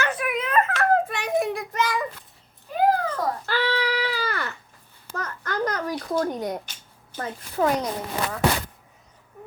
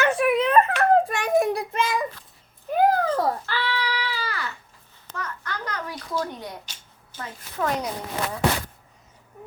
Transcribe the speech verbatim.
So you have a dress in the dress. Ew. Ah! But I'm not recording it, like, trying anymore.